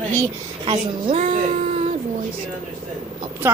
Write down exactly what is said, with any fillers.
He has a loud voice. Oh, sorry.